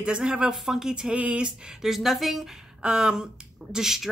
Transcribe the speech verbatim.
It doesn't have a funky taste. There's nothing um, distracting